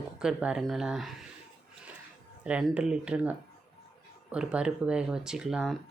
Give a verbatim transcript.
Cooker பாருங்களேன், ரெண்டு லிட்டருங்க. ஒரு பருப்பு வேக வச்சுக்கலாம்,